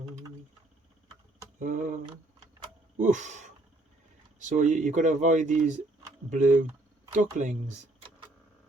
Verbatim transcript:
Uh, oof. So you, you've got to avoid these blue ducklings.